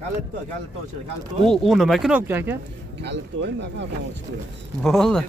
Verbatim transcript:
Kalitto, kalitto o'chiradi, kalitto. U u nima knopka aka? Kalitto, anaqa chiqadi. Bo'ldi.